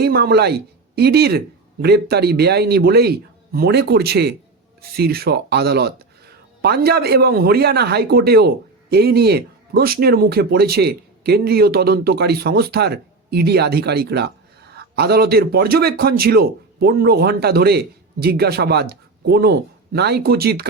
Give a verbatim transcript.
এই মামলায় ইডির গ্রেপ্তারি বেআইনি বলেই মনে করছে শীর্ষ আদালত। পাঞ্জাব এবং হরিয়ানা হাইকোর্টেও এই নিয়ে প্রশ্নের মুখে পড়েছে কেন্দ্রীয় তদন্তকারী সংস্থার ইডি আধিকারিকরা। আদালতের পর্যবেক্ষণ ছিল পনেরো ঘন্টা ধরে জিজ্ঞাসাবাদ কোনো নাইকোচিত